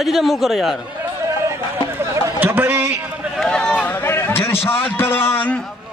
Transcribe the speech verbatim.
जी मुंह करो यार। तो भाई जरशाद पहलवान